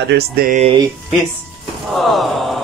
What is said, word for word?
Father's Day. Peace. Aww.